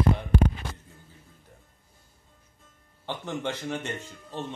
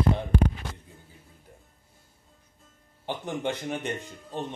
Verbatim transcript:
Çağırın bir gün Bülbül'den. Aklın başına devşir. Olmaz.